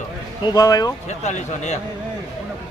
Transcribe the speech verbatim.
શું ભાવ આવ્યો? છેતાલીસો ને એક.